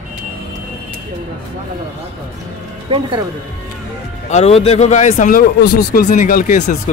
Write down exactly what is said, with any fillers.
और वो देखो गाइस हम लोग उस स्कूल से निकल के इस स्कूल